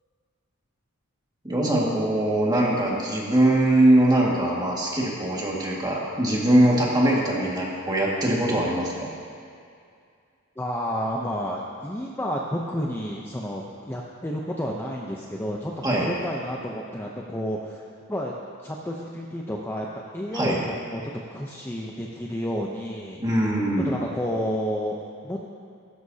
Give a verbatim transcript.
りょうさん、こう、なんか自分のなんか、まあ、スキル向上というか、自分を高めるためになんかこうやってることはありますか？ああ、まあ、今特にそのやってることはないんですけど、ちょっとはい。始めたいなと思ってるのは、やっぱりこう、やっぱチャット ジーピーティー とか、やっぱ はい。エーアイ をもうちょっと駆使できるように、うーちょっとなんかん。こう、もっ